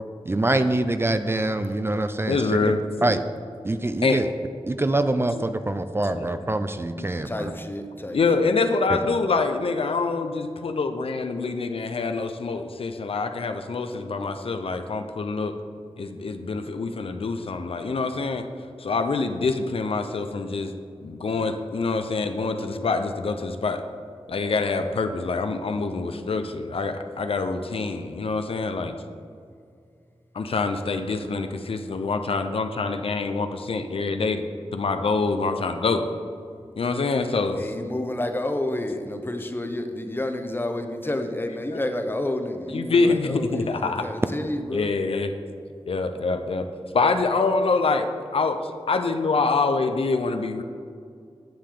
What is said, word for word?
You might need to goddamn, you know what I'm saying? This is real. Fight. You can, you can, you can love a motherfucker from afar, bro. I promise you, you can. Type bro. shit. Type yeah, and that's what I do. Like, nigga, I don't just pull up randomly, nigga, and have no smoke session. Like, I can have a smoke session by myself. Like, if I'm pulling up, it's, it's benefit. We finna do something. Like, you know what I'm saying? So I really discipline myself from just going, you know what I'm saying, going to the spot just to go to the spot. Like, it gotta have purpose. Like, I'm, I'm moving with structure. I got, I got a routine. You know what I'm saying? Like, I'm trying to stay disciplined and consistent. I'm trying, I'm trying to gain one percent every day to my goals where I'm trying to go. You know what I'm saying? So yeah, you moving like an old head. And I'm pretty sure you, the young niggas always be telling you, hey man, you act like an old nigga. You feel me? I'm tell you, bro. Yeah. Yeah, yeah, yeah. But I just, I don't know, like, I, I just knew I always did want to be